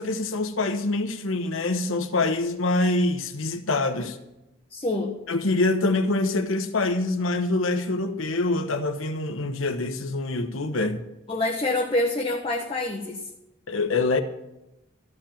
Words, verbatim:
esses são os países mainstream, né? Esses são os países mais visitados. Sim. Eu queria também conhecer aqueles países mais do leste europeu. Eu tava vendo um, um dia desses um youtuber. O leste europeu seriam quais países? É, é